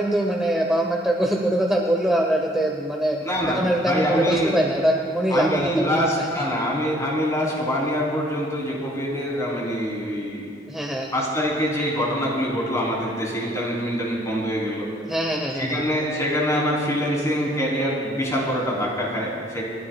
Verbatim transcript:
কিন্তু মানে বাবা মা একটা কোনো কথা বললো আমরা এটাতে মানে কষ্ট পাই না, এটা মনেই রাখবো না। আমি আমি লাস্ট ওয়ান ইয়ার পর্যন্ত যে কোভিডের মানে হ্যাঁ হ্যাঁ পাঁচ তারিখে যে ঘটনাগুলি ঘটলো আমাদের দেশে, ইন্টারনেট ইন্টারনেট বন্ধ হয়ে গেল, হ্যাঁ হ্যাঁ সেখানে সেখানে আমার ফ্রিল্যান্সিং ক্যারিয়ার বিশাল বড় একটা ধাক্কা খায়।